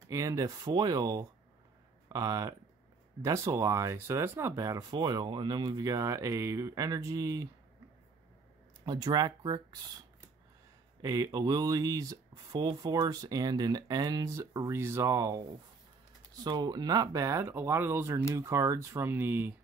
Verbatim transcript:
and a foil uh, Desoli, so that's not bad, a foil. And then we've got a energy, a Dracrix, a Lily's Full Force, and an Ends Resolve. So not bad. A lot of those are new cards from the